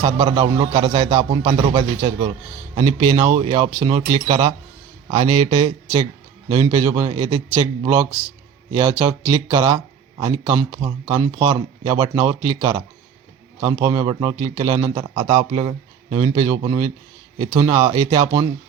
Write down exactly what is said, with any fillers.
सातबारा डाउनलोड करायचा आहे तर आपण पंधरा रुपयात रिचार्ज करू आणि पे नाऊ या ऑप्शनवर क्लिक करा आणि येथे चेक नवीन पेज ओपन येथे चेक ब्लॉक्स याच्यावर क्लिक करा आणि कन्फर्म कन्फर्म या बटनावर क्लिक करा. कन्फर्म या बटनावर क्लिक केल्यानंतर आता आपलं नवीन पेज ओपन होईल. इथून येथे आपण